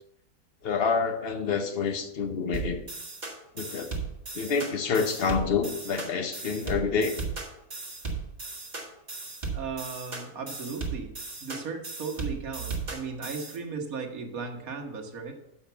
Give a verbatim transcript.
There are endless ways to make it. Look at. Do you think desserts count too, like ice cream every day? Uh, absolutely. Desserts totally count. I mean, ice cream is like a blank canvas, right?